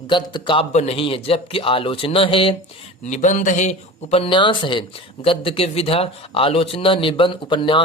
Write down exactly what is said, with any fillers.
गद्य काव्य नहीं है, जबकि आलोचना है, निबंध है, उपन्यास है। गद्य के विधा आलोचना, निबंध, उपन्यास